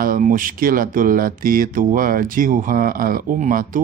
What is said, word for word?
al-mushkilatul lati tuwajihuha al-ummatu